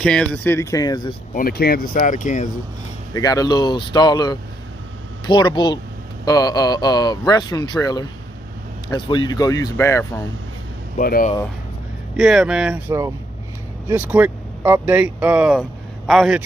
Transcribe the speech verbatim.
Kansas City, Kansas, on the Kansas side of Kansas. They got a little Staller portable uh, uh, uh, restroom trailer. That's for you to go use the bathroom. But uh, yeah, man. So just quick update. Uh, out here.